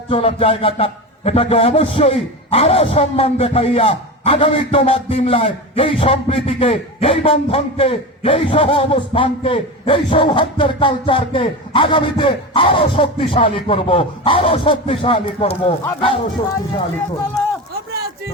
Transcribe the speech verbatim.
চলার জায়গাটা এটাকে অবশ্যই আরো সম্মান দেখাইয়া আগামী তোমার দিনলায় এই সম্প্রীতিকে, এই বন্ধনকে, এই সহ অবস্থানকে, এই সৌহার্দ্যের কালচারকে আগামীতে আরো শক্তিশালী করব, আরো শক্তিশালী করব, আরো শক্তিশালী করব।